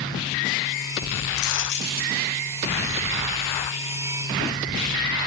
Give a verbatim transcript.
(no speech)